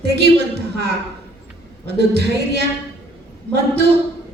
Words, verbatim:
ತೆಗೆಯುವಂತಹ ಒಂದು ಧೈರ್ಯ ಮತ್ತು